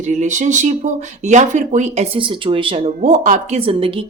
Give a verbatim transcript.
relationship हो या फिर कोई ऐसी सिचुएशन हो, वो आपकी जिंदगी